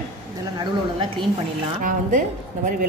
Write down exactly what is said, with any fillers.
இதெல்லாம் நடுவில் உள்ளதெல்லாம் க்ளீன் பண்ணிடலாம். நான் வந்து இந்த மாதிரி